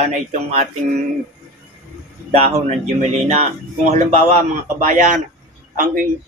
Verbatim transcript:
na itong ating dahon ng Gmelina. Kung halimbawa mga kabayan, ang